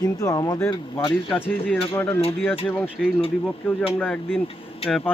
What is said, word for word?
কিন্তু আমাদের বাড়ির কাছেই যে এরকম একটা নদী আছে এবং সেই নদীবক্ষেও যে আমরা একদিন